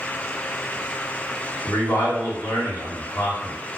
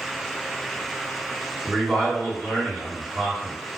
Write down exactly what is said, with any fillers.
Revival of learning on talking.